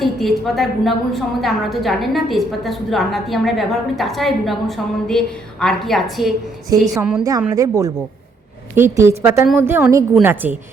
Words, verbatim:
এই তেজপাতার গুণাগুণ সম্বন্ধে আমরা তো জানেন না, তেজপাতা শুধু রান্নাতেই আমরা ব্যবহার করি, তাছাড়া এই গুণাগুণ সম্বন্ধে আর কি আছে সেই সম্বন্ধে আপনাদের বলবো। এই তেজপাতার মধ্যে অনেক গুণ আছে।